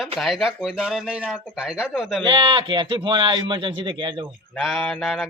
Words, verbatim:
ઘાયગા કોઈ દારો નહીં ના તો ઘાયગા જો તમે ઘેરથી ફોન આવ્યો ઇમરજન્સી તો ઘેર જવું ના ના ના